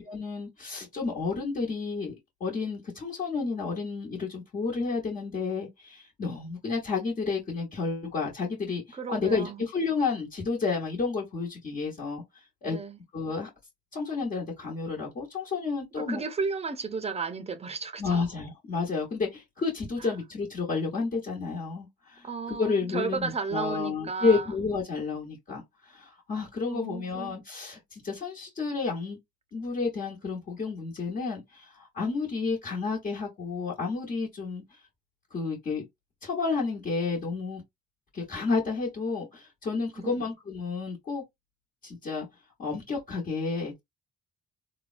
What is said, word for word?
그러면은 좀 어른들이 어린 그 청소년이나 어린이를 좀 보호를 해야 되는데 너무 그냥 자기들의 그냥 결과 자기들이 '아 내가 그러게요. 이렇게 훌륭한 지도자야.' 막 이런 걸 보여주기 위해서 애 네. 그 학 청소년들한테 강요를 하고 청소년은 그러니까 또 뭐 그게 훌륭한 지도자가 아닌 돼 버리죠. 그죠? 맞아요. 맞아요. 근데 그 지도자 밑으로 들어가려고 한대잖아요. 아 그거를 결과가 잘 모르니까. 예 나오니까. 결과가 잘 나오니까. 아 그런 거 어 그럼 보면 진짜 선수들의 약물에 대한 그런 복용 문제는 아무리 강하게 하고 아무리 좀 그 이렇게 처벌하는 게 너무 이렇게 강하다 해도 저는 네. 그것만큼은 꼭 진짜 엄격하게